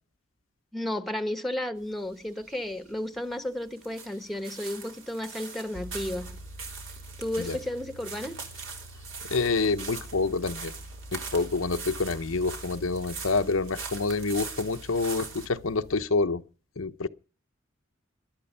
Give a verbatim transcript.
No, para mí sola no, siento que me gustan más otro tipo de canciones, soy un poquito más alternativa. ¿Tú Ya. escuchas música urbana? Eh, muy poco también. Muy poco cuando estoy con amigos, como te comentaba, pero no es como de mi gusto mucho escuchar cuando estoy solo. Eh, pre-